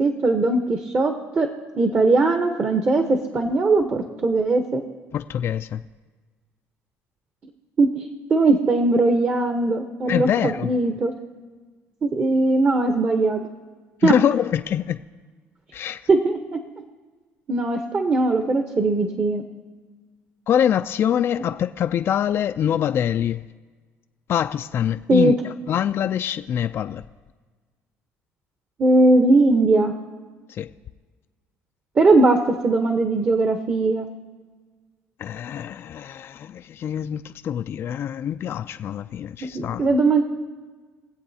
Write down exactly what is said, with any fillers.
scritto il Don Quixote? Italiano, francese, spagnolo o portoghese? Portoghese. Tu mi stai imbrogliando, non È l'ho vero. capito. Eh, no, è sbagliato. No, perché? No, è spagnolo, però c'eri vicino. Quale nazione ha per capitale Nuova Delhi? Pakistan, India, Sì, Bangladesh, Nepal. eh, l'India. Sì. Però basta queste domande di geografia. Eh, che, che- che ti devo dire? Eh, mi piacciono alla fine, ci stanno. Le domande